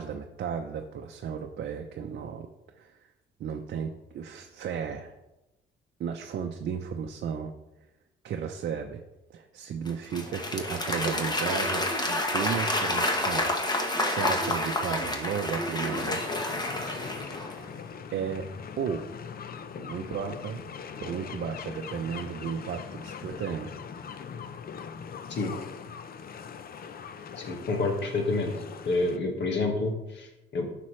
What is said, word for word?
da metade da população europeia que não, não tem fé nas fontes de informação que recebe. Significa que a probabilidade de uma informação ser acreditada logo a primeira é ou muito alta ou muito baixa, dependendo do impacto que se pretende. Sim, sim, concordo perfeitamente. Eu, por exemplo, eu